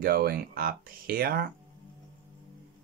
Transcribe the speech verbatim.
going up here.